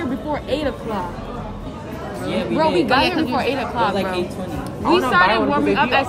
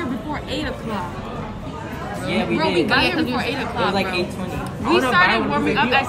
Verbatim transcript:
Before eight o'clock. Yeah, we Bro, did. we got yeah, here before eight o'clock. Like eight twenty. We started warming up at